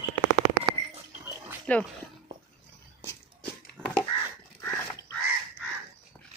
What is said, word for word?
लो